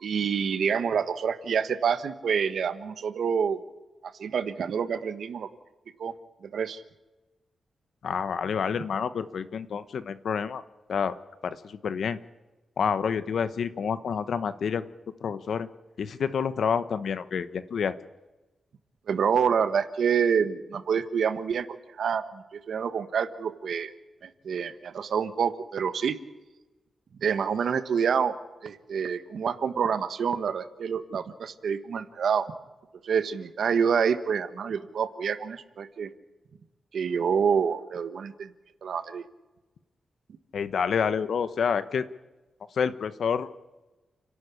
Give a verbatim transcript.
y, digamos, las dos horas que ya se pasen, pues le damos nosotros, así, practicando lo que aprendimos, lo que me explicó de preso. Ah, vale, vale, hermano, perfecto, entonces, no hay problema. O sea, me parece súper bien. Wow, bro, yo te iba a decir, ¿cómo vas con las otras materias, con tus profesores? ¿Y hiciste todos los trabajos también o qué? ¿Ya estudiaste? Pues, bro, la verdad es que no he podido estudiar muy bien porque, ah, como estoy estudiando con cálculo, pues este, me ha atrasado un poco, pero sí, eh, más o menos he estudiado. Este, ¿Cómo vas con programación? La verdad es que lo, la otra clase te vi como enredado. Entonces, si necesitas ayuda ahí, pues, hermano, yo te puedo apoyar con eso. Sabes que, que yo le doy buen entendimiento a la materia. Hey, dale, dale, bro. O sea, es que, no sé, el profesor